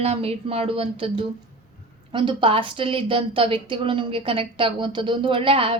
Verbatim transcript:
meet ಮಾಡುವಂಥದ್ದು, ಒಂದು ಪಾಸ್ಟಲ್ಲಿ ಇದ್ದಂಥ ವ್ಯಕ್ತಿಗಳು ನಿಮಗೆ ಕನೆಕ್ಟ್ ಆಗುವಂಥದ್ದು, ಒಂದು ಒಳ್ಳೆ ಹ್ಯಾ